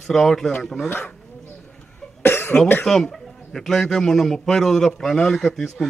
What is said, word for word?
రావట్లేదు అంటున్నారు. ప్రభుత్వం ఎట్లయితే మొన్న ముప్పై రోజుల ప్రణాళిక తీసుకుంటే